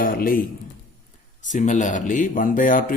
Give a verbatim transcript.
Similarly, one by R two